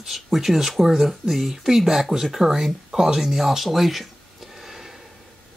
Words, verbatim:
which is where the, the feedback was occurring, causing the oscillation.